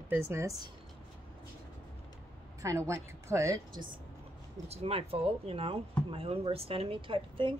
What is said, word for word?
business kind of went kaput, just which is my fault, you know, my own worst enemy type of thing.